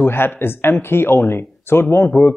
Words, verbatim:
head is M key only, so it won't work